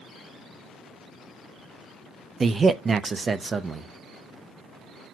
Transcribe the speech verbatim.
They hit, Naxa said suddenly.